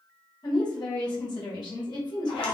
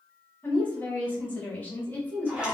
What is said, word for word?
From these various considerations, it seems